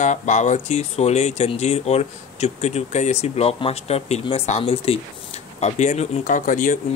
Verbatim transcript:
बावर्ची, शोले, जंजीर और चुपके चुपके जैसी ब्लॉकबस्टर फिल्में शामिल थी। अभिनय में उनका करियर